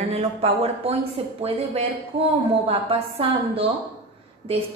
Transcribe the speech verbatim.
En los PowerPoint se puede ver cómo va pasando de